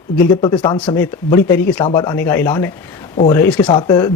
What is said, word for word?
गिलगित बल्तिस्तान समेत बड़ी तहरीक इस्लामाबाद आने का ऐलान है और इसके साथ